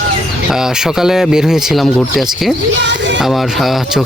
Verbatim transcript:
সকালে বের হয়েছিলাম ঘুরতে আজকে, আমার চোখ